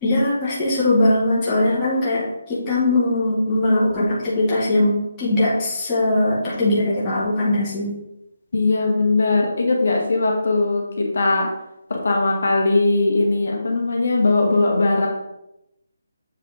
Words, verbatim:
Iya, pasti seru banget soalnya kan kayak kita me- melakukan aktivitas yang tidak seperti biasa kita lakukan nggak sih? Iya bener. Ingat gak sih waktu kita pertama kali ini apa namanya bawa-bawa barang?